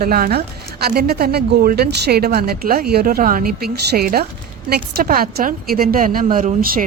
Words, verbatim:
ാണ് അതിൻ്റെ തന്നെ ഗോൾഡൻ ഷെയ്ഡ് വന്നിട്ടുള്ള ഈ ഒരു റാണി പിങ്ക് ഷെയ്ഡ്. നെക്സ്റ്റ് പാറ്റേൺ ഇതിൻ്റെ തന്നെ മെറൂൺ ഷെയ്ഡ്.